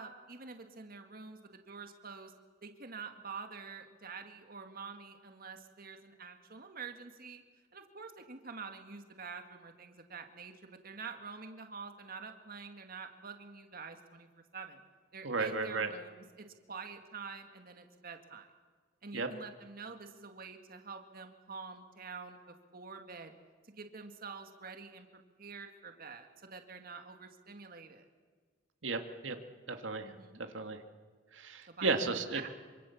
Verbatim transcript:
up, even if it's in their rooms with the doors closed. They cannot bother daddy or mommy unless there's an actual emergency. And of course, they can come out and use the bathroom or things of that nature, but they're not roaming the halls. They're not up playing. They're not bugging you guys twenty-four seven. They're Right, in right, their right. rooms. It's quiet time and then it's bedtime. And you can let Yep. them know this is a way to help them calm down before bed, to get themselves ready and prepared for bed so that they're not overstimulated. Yep, yep, definitely, Mhm. definitely. So by Yeah, so s doing it that